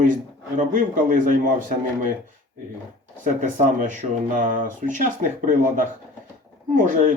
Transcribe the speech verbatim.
робив, коли займався ними, все те саме, що на сучасних приладах. Може